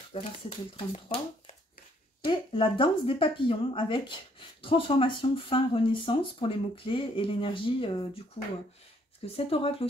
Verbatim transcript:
tout à l'heure c'était le trente-trois. Et la danse des papillons avec transformation, fin, renaissance pour les mots-clés et l'énergie euh, du coup. Euh, parce que cet oracle